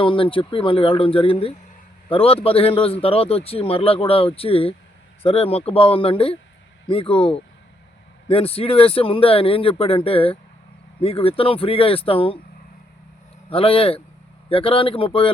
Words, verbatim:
ఉందని చెప్పి మళ్ళీ వెళ్ళడం జరిగింది. తర్వాత పదిహేను రోజుల తర్వాత వచ్చి మరలా కూడా వచ్చి సరే మొక్క బాగుందండి, మీకు నేను సీడ్ వేసే ముందే ఆయన ఏం చెప్పాడంటే మీకు విత్తనం ఫ్రీగా ఇస్తాము, అలాగే ఎకరానికి ముప్పై వేల